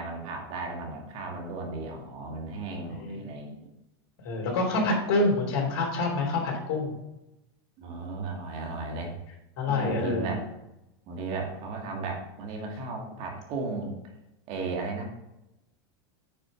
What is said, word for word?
มันผัดได้แล้วมันแบบข้าวมันรวนดีอ๋อมันแห้งหน่อยอะไรอย่างงี้เออแล้วก็ข้าวผัดกุ้งคุณแชมป์ครับชอบไหมข้าวผัดกุ้งเอออร่อยอร่อยเลยอร่อยเออกินแบบบางทีแบบเขาก็ทำแบบบางทีมันข้าวผัดกุ้งเอออะไรนะ